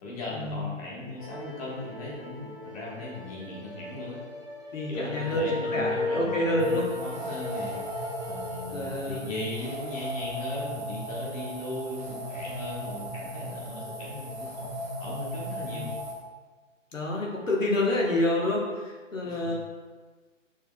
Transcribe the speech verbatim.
Bây giờ mình còn khoảng sáu mươi cân thì mình thấy cũng thật ra mình thấy mình nhẹ nhàng hơn hẳn luôn á. Đi Kiểu, cảm giác hơi có vẻ ô kê hơn, đúng không? khoắn hơn nè, rồi Ờ, mình ờ. đi về đi cũng nhẹ nhàng hơn, mình đi tới đi lui nó cũng khỏe hơn, mình cũng cảm thấy là, ờ, sức khỏe của mình cũng ổn ổn hơn trước rất là nhiều. Đó, thì cũng tự tin hơn rất là nhiều, đúng không? Ờ.